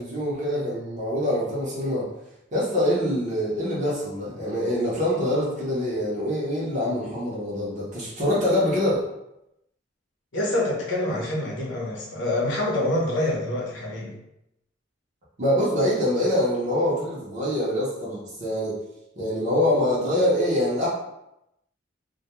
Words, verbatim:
التلفزيون كده كان معروض على روتانا سينما. يا اسطى ايه ال- إيه اللي بيحصل ده؟ يعني إيه الافلام اتغيرت كده ليه؟ يعني وايه ايه اللي عمله محمد رمضان ده؟ انت اتفرجت عليه قبل كده؟ يا اسطى انت بتتكلم عن فيلم قديم قوي يا اسطى. آه، محمد رمضان اتغير دلوقتي يا حبيبي. ما بص، بعيدا بعيدا عن ان هو فكره اتغير يا اسطى، بس يعني يعني ما هو ما اتغير ايه يعني؟